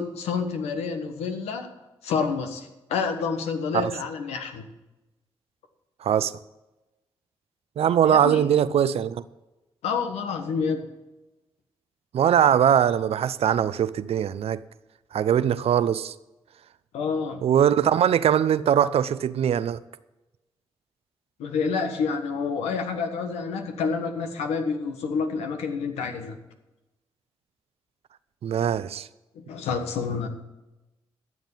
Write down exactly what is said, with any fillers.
سانتا ماريا نوفيلا فارماسي، اقدم صيدليه في حصل العالم يا احمد. حصل يا عم، والله يا العظيم ابني الدنيا كويسة يعني. اه والله العظيم يا ابني. ما أنا بقى لما بحثت عنها وشفت الدنيا هناك عجبتني خالص، اه واللي طمني كمان إن أنت رحت وشفت الدنيا هناك. ما تقلقش يعني، هو اي حاجه هتعوزها هناك اكلمك ناس حبايبي يوصفوا لك الاماكن اللي انت عايزها. ماشي. خلصانه.